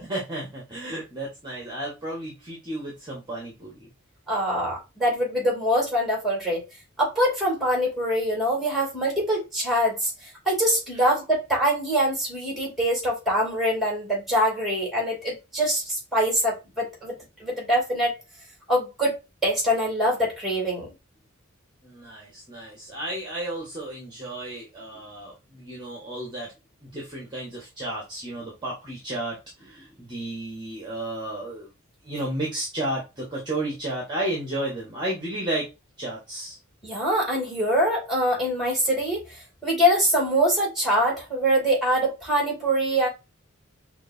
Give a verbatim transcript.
That's nice. I'll probably treat you with some pani puri. Uh, that would be the most wonderful trait. Apart from Pani Puri, you know, we have multiple chats. I just love the tangy and sweety taste of tamarind and the jaggery, and it, it just spice up with, with, with a definite, a good taste, and I love that craving. Nice, nice. I I also enjoy uh you know all that different kinds of charts. You know the papri chart, the uh you know mixed chart, the kachori chart. I enjoy them. I really like charts. Yeah, and here uh, in my city, we get a samosa chaat where they add a pani puri,